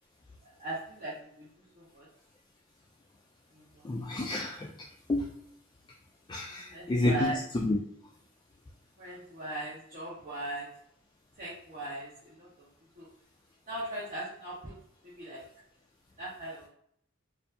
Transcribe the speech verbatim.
I feel like we do so much, Oh but my It's a bit business-wise, stupid. friends-wise, job-wise, tech-wise, a lot of things. So now trying to actually now put maybe like that kind of